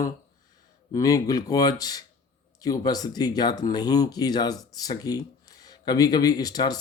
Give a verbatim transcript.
में ग्लूकोज की उपस्थिति ज्ञात नहीं की जा सकी। कभी कभी स्टार